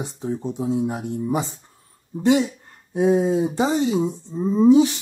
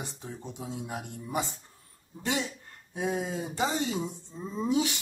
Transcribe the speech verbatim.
ということになります。で、えー、だいに章